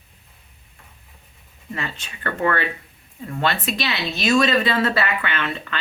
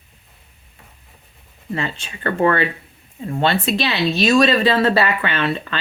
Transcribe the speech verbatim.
and that checkerboard. And once again, you would have done the background.